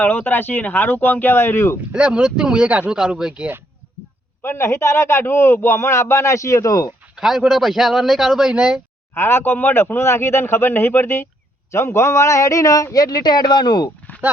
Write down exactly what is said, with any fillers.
હળોતરાશી હારું કોમ કહેવાય રહ્યું એટલે મૃત્યુ મુએ કાઢું કાઢું ભાઈ કે પણ નહીં તારા કાઢવું બોમણ આવવાના છીએ તો ખાઈ ખોટા પૈસા આલવા નહીં કાઢું ભાઈ નહીં હારા કોમમાં ડફણું નાખી તને ખબર નહીં પડતી જમ ગોમ વાળા હેડી ને એ જ લીટે હેડવાનું